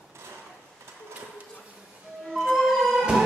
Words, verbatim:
(no speech)